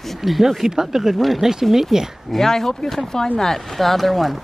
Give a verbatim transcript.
No, keep up the good work. Nice to meet you. Yeah, I hope you can find that, the other one.